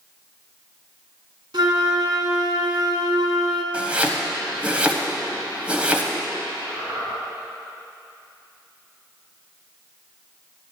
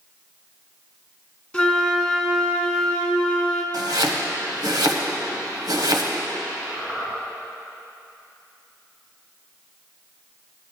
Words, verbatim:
(no speech)